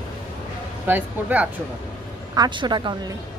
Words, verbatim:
Price পড়বে আটশো টাকা। আটশো টাকা অনলি।